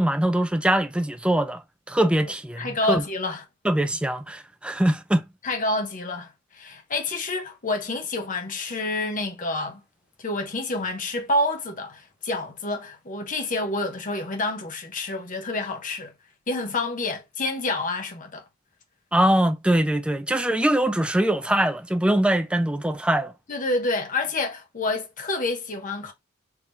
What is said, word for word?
馒头都是家里自己做的，特别甜，太高级了，特别香。太高级了。哎，其实我挺喜欢吃那个，就我挺喜欢吃包子的、饺子，我这些我有的时候也会当主食吃，我觉得特别好吃，也很方便，煎饺啊什么的。哦，对对对，就是又有主食又有菜了，就不用再单独做菜了。对对对，而且我特别喜欢